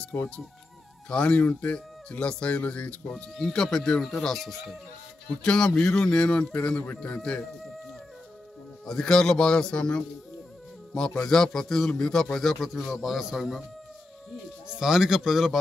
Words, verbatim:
చేసుకోవచ్చు, కానీ ఉంటే జిల్లా స్థాయిలో చేయించుకోవచ్చు, ఇంకా పెద్దవి ఉంటే రాష్ట్ర స్థాయి. ముఖ్యంగా మీరు నేను అని పేరెందుకు పెట్టినంటే అధికారుల భాగస్వామ్యం, మా ప్రజాప్రతినిధులు మిగతా ప్రజాప్రతినిధుల భాగస్వామ్యం, స్థానిక ప్రజల